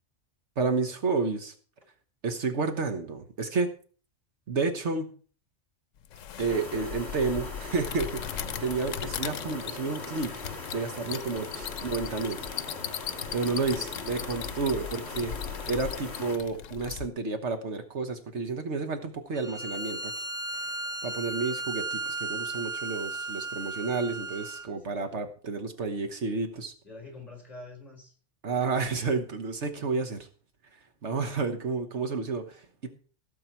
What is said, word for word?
Para mis hobbies, estoy guardando. Es que, de hecho, eh, en, en Temu tenía, estoy a punto, estoy a un clic de gastarme como noventa mil. Pero no lo hice, me contuve porque era tipo una estantería para poner cosas, porque yo siento que me hace falta un poco de almacenamiento aquí, para poner mis jugueticos, que me gustan mucho los, los promocionales, entonces como para, para tenerlos por ahí exhibidos. Y ahora que compras cada vez más. Ah, exacto, no sé qué voy a hacer. Vamos a ver cómo, cómo soluciono.